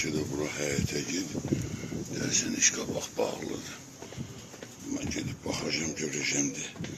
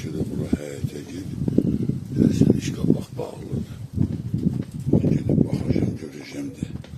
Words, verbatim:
Şurada bura həyətə gedib, deyəsən iş qabaq bağlıdır. Mən gedib baxacam, görəcəm de.